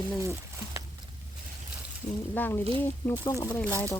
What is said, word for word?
หนึ่งล่างนี่ดิยุบลงเอาไปหลายดอก